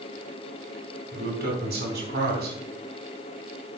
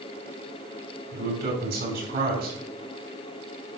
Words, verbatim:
He looked up in some surprise.